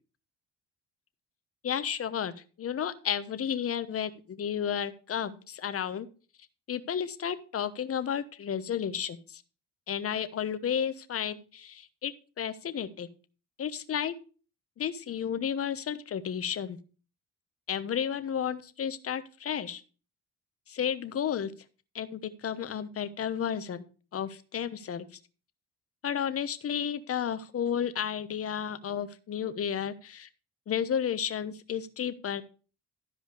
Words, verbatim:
Yeah, sure. You know, every year when New Year comes around, people start talking about resolutions. And I always find it fascinating. It's like this universal tradition. Everyone wants to start fresh, set goals, and become a better version of themselves. But honestly, the whole idea of New Year resolutions is deeper